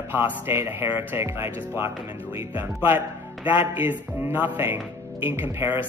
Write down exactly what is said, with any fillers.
apostate, a heretic, and I just block them and delete them. But that is nothing in comparison